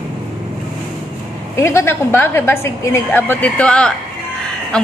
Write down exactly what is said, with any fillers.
Ihigot na kung bagay basig inigabot dito ah,